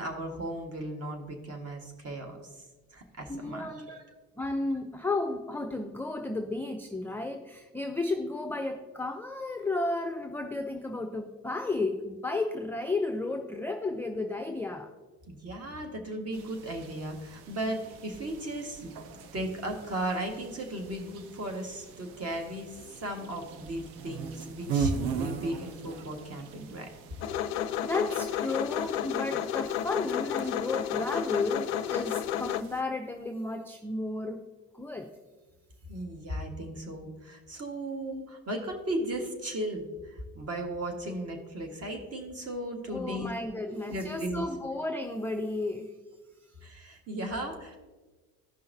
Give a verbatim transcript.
Our home will not become as chaos as a Yeah, market. and how how to go to the beach, right? Yeah, we should go by a car, or what do you think about a bike? Bike ride, road trip will be a good idea. Yeah, that will be a good idea. But if we just take a car, I think so it will be good for us to carry some of the things which will be improved for camping, right? That's true, but the fun in road travel is comparatively much more good. Yeah, I think so. So why can't we just chill by watching Netflix? I think so. Oh Today's my goodness, trip you're so is boring, buddy. yeah.